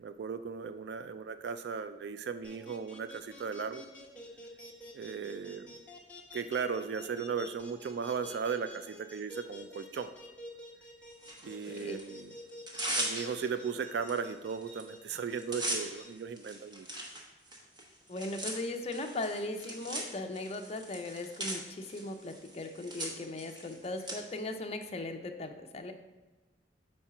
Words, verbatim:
Me acuerdo que uno- en una, en una casa le hice a mi hijo una casita del árbol, eh, que claro, ya sería una versión mucho más avanzada de la casita que yo hice con un colchón. Okey. Y a mi hijo sí le puse cámaras y todo justamente sabiendo de que los niños inventan mucho. Bueno, pues oye, suena padrísimo tu anécdota, te agradezco muchísimo platicar contigo y que me hayas contado. Espero tengas una excelente tarde, ¿sale?